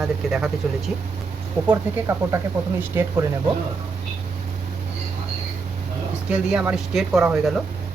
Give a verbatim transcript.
আপনাদেরকে দেখাতে চলেছি। উপর থেকে কাপড়টাকে প্রথমে স্ট্রেট করে নেব। স্কেল দিয়ে আমার স্ট্রেট করা হয়ে গেল।